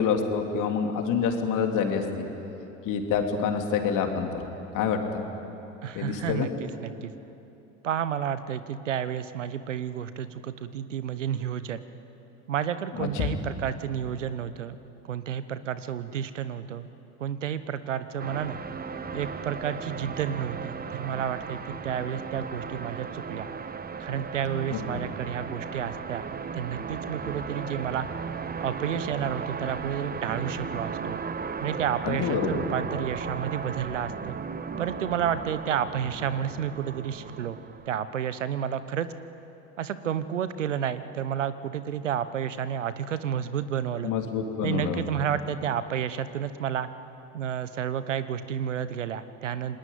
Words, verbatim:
गेलो असतो किंवा मग अजून जास्त मदत झाली असती, की त्या चुका नसत्या केल्या आपण तर. काय वाटतं? काही दिसतं का? नक्कीच, नक्कीच. पहा मला वाटतंय की त्यावेळेस माझी पहिली गोष्ट चुकत होती ती म्हणजे नियोजन. माझ्याकडे अच्छा. कोणत्याही प्रकारचं नियोजन नव्हतं, कोणत्याही प्रकारचं उद्दिष्ट नव्हतं, कोणत्याही प्रकारचं म्हणा ना, एक प्रकारची जिद्द नव्हती. तर मला वाटतंय की त्यावेळेस त्या गोष्टी माझ्या चुकल्या. कारण त्यावेळेस हं. माझ्याकडे ह्या गोष्टी असत्या, तर नक्कीच मी कुठेतरी जे मला अपयश येणार होतं त्याला कुठेतरी टाळू शकलो असतो आणि त्या अगदी अपयशाचं बरोबर. रूपांतर यशामध्ये बदललं असतं. परंतु मला वाटतंय त्या अपयशामुळेच मी कुठेतरी शिकलो. त्या अपयशाने मला खरंच असं कमकुवत केलं नाही, तर मला कुठेतरी त्या अपयशाने अधिकच मजबूत बनवलं मजबूत आणि बनवलं. नक्कीच मला वाटतं त्या अपयशातूनच मला अ, सर्व काही गोष्टी मिळत गेल्या. त्यानंतर